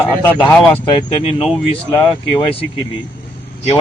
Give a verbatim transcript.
आता दहा वाजता आहेत, त्यांनी नऊ वीसला केवायसी केली.